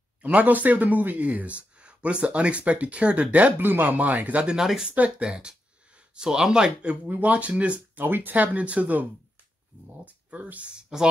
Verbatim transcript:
I'm not going to say what the movie is, but it's an unexpected character. That blew my mind because I did not expect that. So I'm like, if we're watching this, are we tapping into the multiverse? That's all.